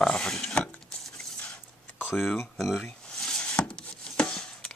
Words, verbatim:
Wow, Clue, the movie.